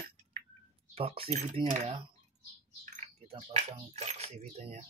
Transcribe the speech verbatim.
Passivity-nya ya. Kita pasang passivity-nya.